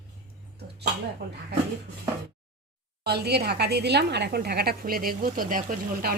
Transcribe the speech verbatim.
তো চলো এখন ঢাকা দিয়ে ফুটিয়ে দেবো। জল দিয়ে ঢাকা দিয়ে দিলাম আর এখন ঢাকাটা খুলে দেখবো। তো দেখো ঝোলটা